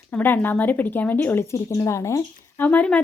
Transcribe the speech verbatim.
നമ്മുടെ അണ്ണാമാരെ പിടിക്കാൻ വേണ്ടി ഒളിച്ചിരിക്കുന്നതാണ്. അവന്മാർ